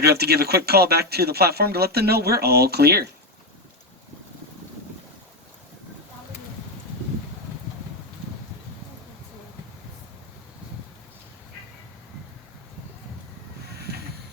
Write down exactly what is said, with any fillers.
We have to give a quick call back to the platform to let them know we're all clear.